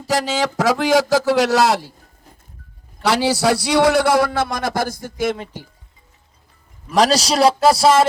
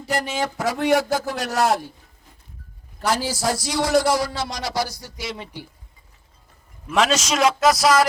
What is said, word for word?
వెంటనే ప్రభు యొద్దకు వెళ్ళాలి. కానీ సజీవులుగా ఉన్న మన పరిస్థితి ఏమిటి? మనుషులు ఒక్కసారి